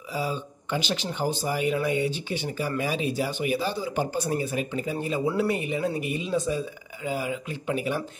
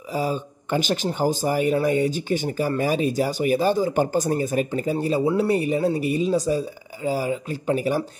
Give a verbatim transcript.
Construction ஹவுஸா இல்லைனா எஜுகேஷனுக்கா மேரேஜா so ஏதாவது ஒரு பர்பஸ் நீங்கள் செலக்ட் பண்ணிக்கலாம். இல்லை ஒன்றுமே இல்லைன்னா நீங்கள் இல்னஸை கிளிக் பண்ணிக்கலாம்.